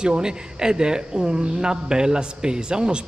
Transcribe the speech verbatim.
ed è una bella spesa, uno